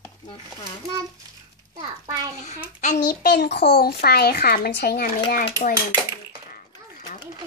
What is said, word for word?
นะคะต่อไปนะคะอันนี้เป็นโคมไฟค่ะมันใช้งานไม่ได้กล้วยยังไม่มีฐานนะคะ